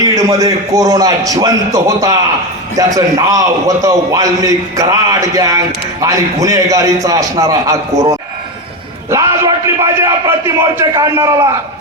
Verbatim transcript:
मध्ये कोरोना जिवंत होता, त्याचं नाव होतं वाल्मिक कराड गँग आणि गुन्हेगारीचा असणारा हा कोरोना. लाज वाटली पाहिजे या प्रतिमोर्चे काढणाराला.